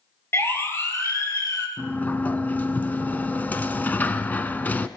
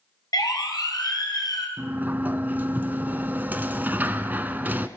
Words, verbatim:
(no speech)